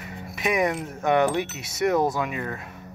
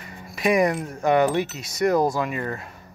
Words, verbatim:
pinned uh, leaky seals on your